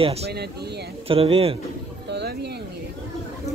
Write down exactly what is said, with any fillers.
Buenos días. ¿Todo bien? Todo bien, mire.